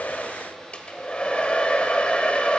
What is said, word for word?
(no speech)